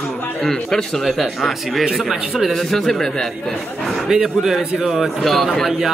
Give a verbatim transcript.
Mm, però ci sono le tette. Ah, si vede. Ci sono, ma ci sono le tette, ci sono sempre le tette. Vedi appunto il vestito no, la okay. maglia